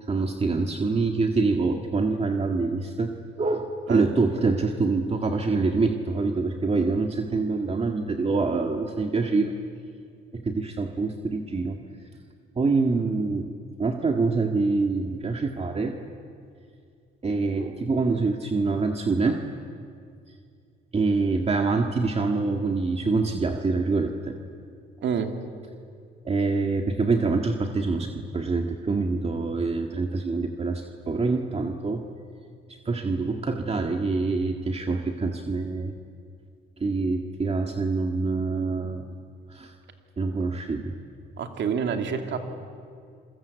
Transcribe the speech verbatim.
Sono ste canzoni che io ti dico tipo anni fa in la playlist e le ho tolte a un certo punto, capace che le rimetto, capito? Perché poi non sentendo da una vita dico, ah, questa mi piaceva e quindi ci sta un po' questo rigiro. Poi mh, un'altra cosa che mi piace fare è tipo quando selezioni una canzone e vai avanti, diciamo, con i suoi consigliati, tra virgolette. Mm. Eh, perché ovviamente la maggior parte sono skip, precedente più un minuto e trenta secondi e poi la skip, però ogni tanto facendo può capitare che ti esce qualche canzone che ti casa e non, e non conoscevi. Ok, quindi una ricerca